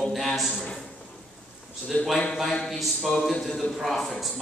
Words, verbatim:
Nazareth. So that what might be spoken through the prophets